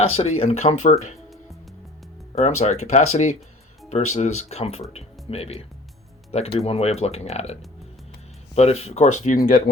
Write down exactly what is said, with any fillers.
capacity and comfort, or I'm sorry, capacity versus comfort, maybe. That could be one way of looking at it. But if, of course, if you can get